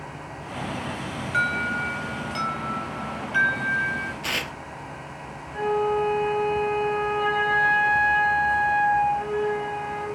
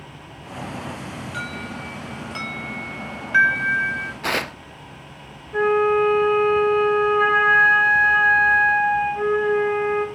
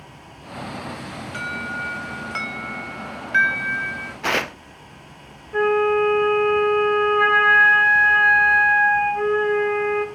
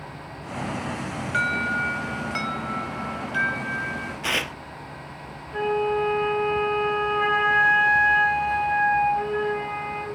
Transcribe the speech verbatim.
(no speech)